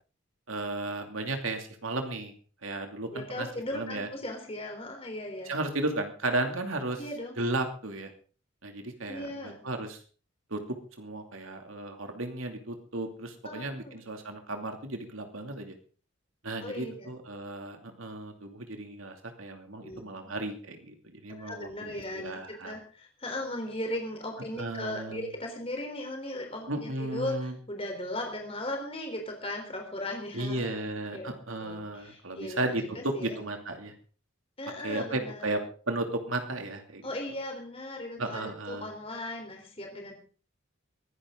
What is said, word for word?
Eee, Mbaknya kayak shift malam nih, kayak dulu kan Berarti pernah harus shift tidur malam kan ya. tuh siang-siang, heeh, iya iya. Siang harus tidur kan? Kadang kan harus Iya dong. gelap tuh ya. Nah jadi kayak Mbak Iya. tuh harus tutup semua kayak, eee, hordengnya ditutup, terus pokoknya bikin Oh. suasana kamar tuh jadi gelap banget aja. Nah Oh jadi itu tuh, iya. eee heeh, tubuh jadi ngerasa kayak memang itu malam hari, kayak gitu. Jadinya Heeh, memang bener waktunya ya, jadi kita istirahat. heeh, menggiring opini ke Heeh. diri kita sendiri nih, "Oh nih waktunya tidur, Mhm. udah gelap dan malam nih," gitu kan pura-puranya. Iya, Oke heeh, oke. kalau Iya bisa bener juga ditutup sih ya. gitu matanya. Pakai Heeh, apa itu, bener. kayak penutup mata ya, kayak Oh gitu. iya bener, itu tuh Heeh ada tuh heeh. online. Nah siap dengan